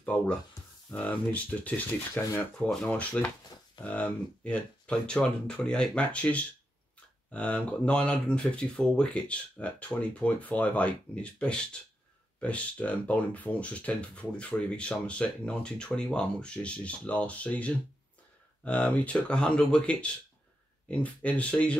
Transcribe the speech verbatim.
bowler. Um, his statistics came out quite nicely. Um, he had played two hundred twenty-eight matches, um, got nine hundred fifty-four wickets at twenty point five eight, and his best best um, bowling performance was ten for forty-three of East Somerset in nineteen twenty-one, which is his last season. Um, he took one hundred wickets in, in a season